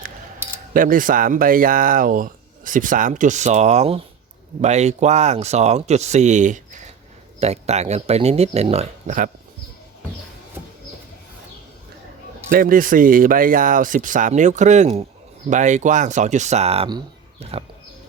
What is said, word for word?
เล่มที่สามใบยาว สิบสามจุดสอง ใบกว้าง สองจุดสี่ แตกต่างกันไปนิดๆหน่อยๆนะครับเล่มที่สี่ใบยาว สิบสามนิ้วครึ่ง ใบกว้าง สองจุดสาม นะครับ